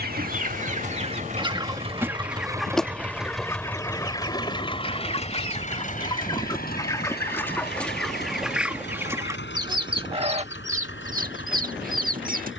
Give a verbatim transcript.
(no speech)